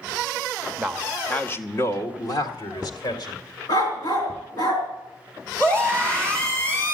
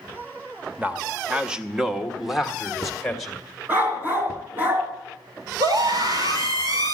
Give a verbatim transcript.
Now, as you know, laughter is catching.